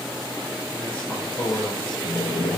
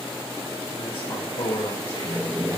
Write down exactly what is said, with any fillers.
Let's not go around.